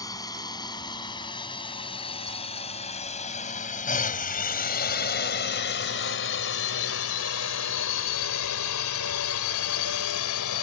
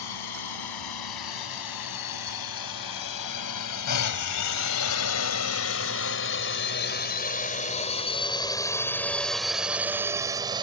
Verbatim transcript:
(no speech)